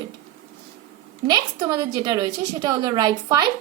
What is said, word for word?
next তোমাদের যেটা রয়েছে সেটা হলো রাইট ফাইভ